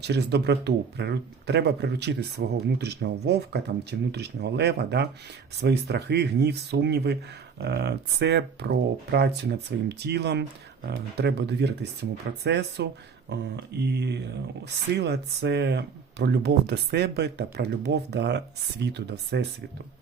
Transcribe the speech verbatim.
через доброту. Треба приручити свого внутрішнього вовка там, чи внутрішнього лева, да? Свої страхи, гнів, сумніви. Це про працю над своїм тілом. Треба довіритись цьому процесу. І сила – це про любов до себе та про любов до світу, до всесвіту.